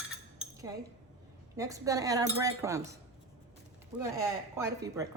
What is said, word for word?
Okay. Next, we're gonna add our breadcrumbs. We're gonna add quite a few breadcrumbs.